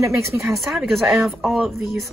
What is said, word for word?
It makes me kind of sad because I have all of these